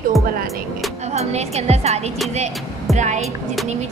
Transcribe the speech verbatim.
Dough बना लेंगे। अब हमने इसके अंदर सारी चीज़ें ड्राई जितनी भी